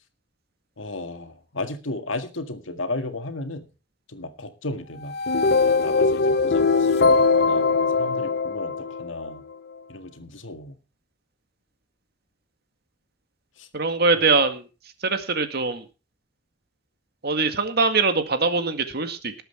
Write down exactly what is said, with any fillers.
아 아직도 아직도 좀 그래. 나가려고 하면은 좀 막 걱정이 돼. 막 나가서 이제 보자마자 거나 사람들이 보면 어떡하나 이런 게 좀 무서워. 그런 거에 그래서 대한 스트레스를 좀 어디 상담이라도 받아보는 게 좋을 수도 있겠.